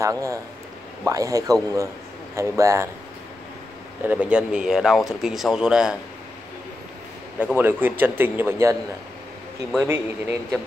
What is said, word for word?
Tháng bảy hai không hai ba. Đây là bệnh nhân bị đau thần kinh sau zona. Đây có một lời khuyên chân tình cho bệnh nhân: khi mới bị thì nên châm